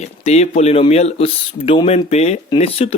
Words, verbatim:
तो ये पॉलिनोमियल उस डोमेन पे निश्चित